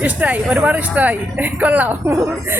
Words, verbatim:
ഇഷ്ടമായി, ഒരുപാട് ഇഷ്ടമായി. കൊള്ളാം.